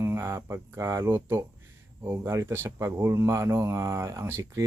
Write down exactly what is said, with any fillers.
uh, pagkaluto o galita sa paghulma ano nga ang sikreto